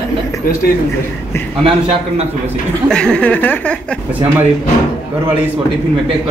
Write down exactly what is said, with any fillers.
हमें अनुशाक करना चाहिए। પછી અમારી ઘરવાળી इसको टिफिन में पैक